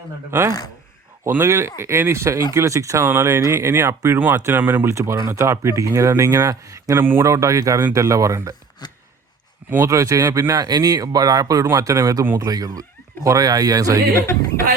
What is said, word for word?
ഏഹ് ഒന്നുകിൽ ഇനി എനിക്കുള്ള ശിക്ഷ എന്ന് പറഞ്ഞാൽ ഇനി ഇനി അപ്പിയിടുമ്പോൾ അച്ഛനും അമ്മേനും വിളിച്ച് പറയണം വെച്ചാൽ അപ്പിയിട്ടിക്ക് ഇങ്ങനെ ഇങ്ങനെ ഇങ്ങനെ മൂടൗട്ടാക്കി കരഞ്ഞിട്ടല്ല പറയണ്ടേ. മൂത്രം വെച്ച് കഴിഞ്ഞാൽ പിന്നെ ഇനി ഡയപ്പർ ഇടുമ്പോൾ അച്ഛൻ്റെ മേത്ത് മൂത്രം വയ്ക്കരുത്. കുറേ ആയി ഞാൻ സഹിക്കുന്നത്.